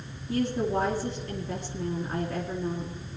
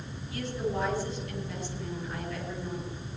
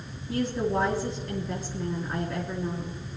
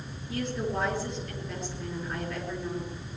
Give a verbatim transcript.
He is the wisest and best man I have ever known.